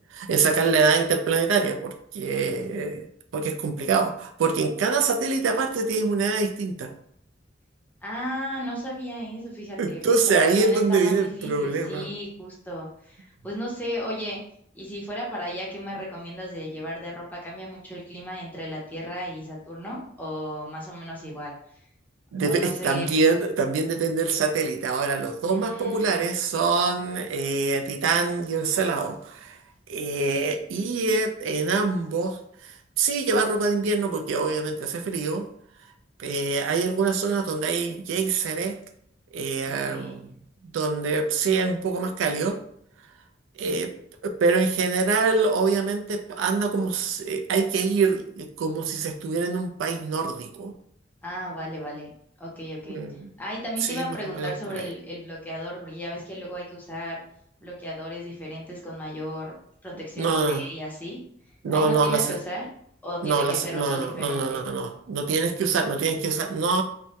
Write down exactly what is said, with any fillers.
Es sacarle edad interplanetaria, porque, porque es complicado. Porque en cada satélite aparte tiene una edad distinta. Ah, no sabía eso, fíjate. Pues Entonces para ahí es allá donde está más viene el difícil, problema. sí, justo. Pues no sé, oye, y si fuera para allá, ¿qué me recomiendas de llevar de ropa? ¿Cambia mucho el clima entre la Tierra y Saturno? ¿O más o menos igual? O no Dep- sé. también, también depende del satélite. Ahora, los dos más Mm, populares son eh, Titán y Encelado. Eh, y en, en ambos, sí, llevar ropa de invierno porque obviamente hace frío. Eh, hay algunas zonas donde hay géiseres, eh, ok. donde sí es un poco más cálido. Eh, pero en general, obviamente, anda como si- hay que ir como si se estuviera en un país nórdico. Ah, vale, vale. Ok, ok. Mm, Ah, y también te iba Sí, a más o preguntar menos por sobre el, ahí. el bloqueador, porque ya ves que luego hay que usar bloqueadores diferentes con mayor protección U V No, y así. ¿Ahí no, no, no no, tienes que las, usar? ¿O no, tiene que las, ser no, uno no, no, no, no, diferente? no, no tienes que usar, no tienes que usar, no.